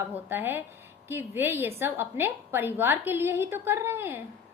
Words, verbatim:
होता है कि वे ये सब अपने परिवार के लिए ही तो कर रहे हैं।